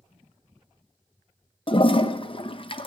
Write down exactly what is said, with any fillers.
(no speech)